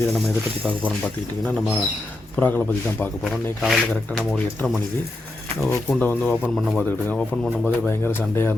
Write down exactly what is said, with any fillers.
இதை நம்ம எதை பற்றி பார்க்க போகிறோம்னு பார்த்துக்கிட்டிங்கன்னா நம்ம புறாக்களை பற்றி தான் பார்க்க போகிறோம். இன்றைக்கி காலையில் கரெக்டாக நம்ம ஒரு எட்டரை மணிக்கு கூண்டை வந்து ஓப்பன் பண்ண பார்த்துக்கிட்டுங்க. ஓப்பன் பண்ணும்போதே பயங்கர சண்டையாக